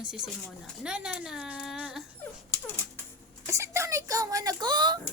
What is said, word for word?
Si Simona. Na na na. Sit down ikaw, anak ko.